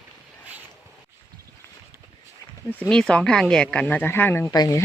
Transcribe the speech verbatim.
มันจะมีสองทางแยกกันนะจ๊ะทางหนึ่งไปนี่